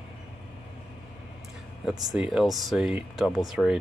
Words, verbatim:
That's the L C three three